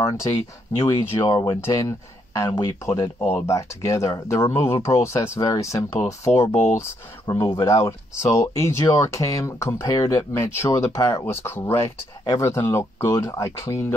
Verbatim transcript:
warranty, new E G R went in, and we put it all back together. The removal process, very simple, four bolts, remove it out. So E G R came, compared it, made sure the part was correct, everything looked good. I cleaned